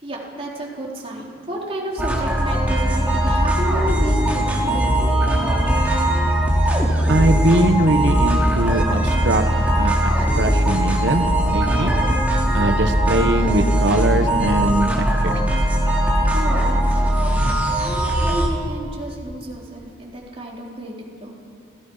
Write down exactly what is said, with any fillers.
Yeah, that's a good sign. What kind of subject matter have you been reading I've been really into abstract uh, expressionism lately, uh, just playing with colors and textures. lately? Oh, I love how you can just lose yourself in that kind of creative flow.